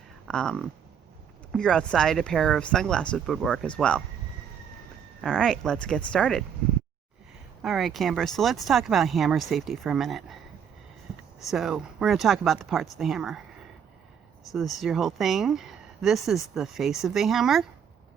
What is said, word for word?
Um, if you're outside, a pair of sunglasses would work as well. All right, let's get started. All right, campers, so let's talk about hammer safety for a minute. So we're going to talk about the parts of the hammer. So this is your whole thing. This is the face of the hammer.